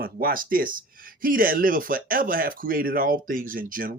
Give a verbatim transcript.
Watch this. He that liveth forever hath created all things in general.